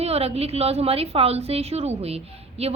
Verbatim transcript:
और अगली क्लॉज हमारी फाउल से शुरू हुई। ये